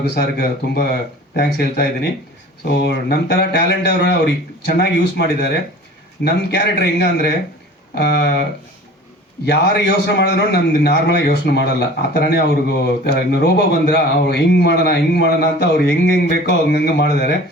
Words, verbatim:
ಸರ್ಗೆ ತುಂಬ ಥ್ಯಾಂಕ್ಸ್ ಹೇಳ್ತಾ ಇದ್ದೀನಿ. ಸೊ ನಮ್ಮ ಥರ ಟ್ಯಾಲೆಂಟ್ ಅವರು ಅವ್ರಿಗೆ ಚೆನ್ನಾಗಿ ಯೂಸ್ ಮಾಡಿದ್ದಾರೆ. ನಮ್ಮ ಕ್ಯಾರೆಕ್ಟರ್ ಹೆಂಗ ಅಂದರೆ ಯಾರು ಯೋಚನೆ ಮಾಡಿದ್ರು ನಮ್ದು ನಾರ್ಮಲಾಗಿ ಯೋಚನೆ ಮಾಡಲ್ಲ. ಆ ಥರನೇ ಅವ್ರಿಗೂ ರೋಬೋ ಬಂದ್ರೆ ಅವ್ರು ಹಿಂಗೆ ಮಾಡೋಣ ಹಿಂಗೆ ಮಾಡೋಣ ಅಂತ ಅವ್ರು ಹೆಂಗೆ ಹೆಂಗೆ ಬೇಕೋ ಹಂಗಂಗೆ ಮಾಡಿದ್ದಾರೆ.